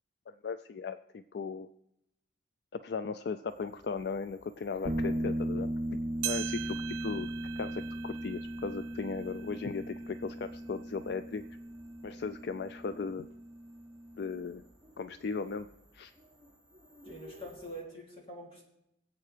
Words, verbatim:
Mas, yeah, tipo, apesar de não saber se dá para importar ou não, ainda continuava a querer ter, tá ligado? Mas e tu, tipo, que carros é que tu curtias? Por causa que tem agora, hoje em dia tem tipo aqueles carros todos elétricos, mas tu és o que é mais fã de, de combustível mesmo? E nos carros elétricos acabam por